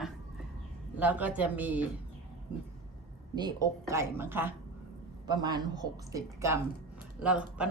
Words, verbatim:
แล้วก็จะมีนี่อกไก่มั้งคะประมาณหกสิบกรัมแล้ว